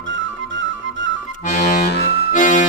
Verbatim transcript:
(no speech)